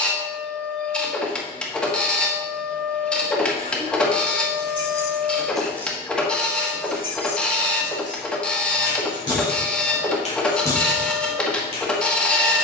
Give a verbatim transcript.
(no speech)